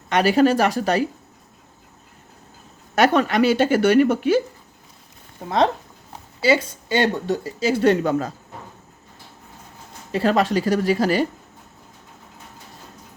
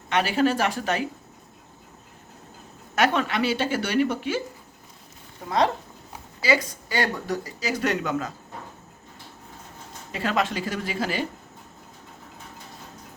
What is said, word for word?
আর এখানে যা আসে তাই। এখন আমি এটাকে ধরে নিব কি তোমার এক্স এ এক্স ধরে নিব আমরা। এখানে পাশে লিখে দেবো যেখানে